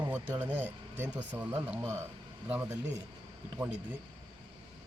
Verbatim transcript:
ಮೂವತ್ತೇಳನೇ ಜಯಂತ್ಯೋತ್ಸವವನ್ನು ನಮ್ಮ ಗ್ರಾಮದಲ್ಲಿ ಇಟ್ಕೊಂಡಿದ್ವಿ.